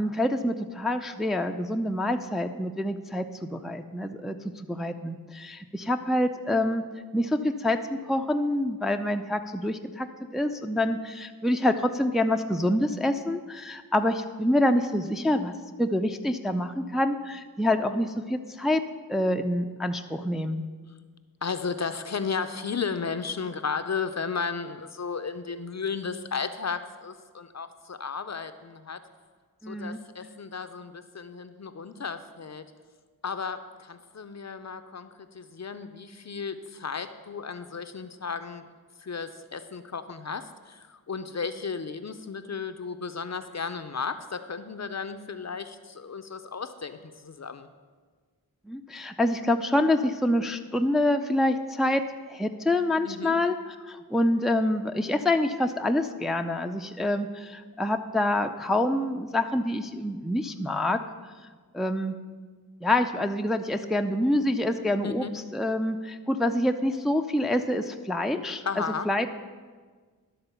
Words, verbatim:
fällt es mir total schwer, gesunde Mahlzeiten mit wenig Zeit zubereiten also, äh, zuzubereiten. Ich habe halt, ähm, nicht so viel Zeit zum Kochen, weil mein Tag so durchgetaktet ist und dann würde ich halt trotzdem gern was Gesundes essen, aber ich bin mir da nicht so sicher, was für Gerichte ich da machen kann, die halt auch nicht so viel Zeit, äh, in Anspruch nehmen. Also, das kennen ja viele Menschen, gerade wenn man so in den Mühlen des Alltags ist und auch zu arbeiten hat, so dass Mhm. Essen da so ein bisschen hinten runterfällt. Aber kannst du mir mal konkretisieren, wie viel Zeit du an solchen Tagen fürs Essen kochen hast und welche Lebensmittel du besonders gerne magst? Da könnten wir dann vielleicht uns was ausdenken zusammen. Mhm. Also, ich glaube schon, dass ich so 'ne Stunde vielleicht Zeit hätte manchmal Mhm. und, ähm, ich esse eigentlich fast alles gerne. Also, ich, ähm, habe da kaum Sachen, die ich, hm, nicht mag. Ähm, ja, ich also, wie gesagt, ich esse gern Gemüse, ich esse gerne Obst. Mhm. Ähm, gut, was ich jetzt nicht so viel esse, ist Fleisch. Also, Flei Aha.